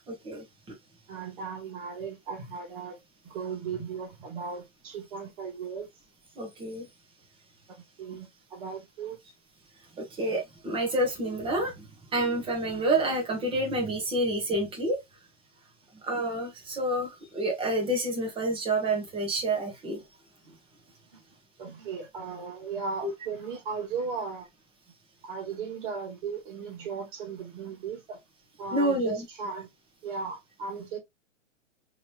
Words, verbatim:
Okay. And I'm married. I had a girl baby of about three point five years. Okay. Okay. About you? Okay, myself Nimra. I'm from Bangalore. I completed my B C A recently. Uh, so we- uh, this is my first job. I'm fresher. I feel. Okay. Uh, yeah. For me, also, uh, I didn't uh, do any jobs in the days. Uh, No, no. just trying. Yeah. I'm just